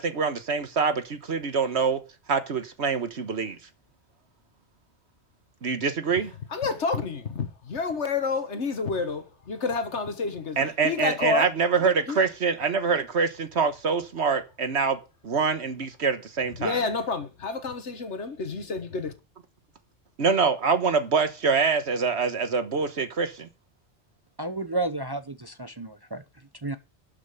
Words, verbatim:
think we're on the same side, but you clearly don't know how to explain what you believe. Do you disagree? I'm not talking to you. You're a weirdo, and he's a weirdo. You could have a conversation. Cause and and, and, and I've never heard a Christian. I never heard a Christian talk so smart and now run and be scared at the same time. Yeah, yeah no problem. Have a conversation with him because you said you could. No, no. I want to bust your ass as a as, as a bullshit Christian. I would rather have a discussion with Fred. To be honest.